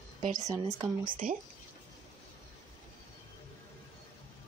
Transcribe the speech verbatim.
personas como usted?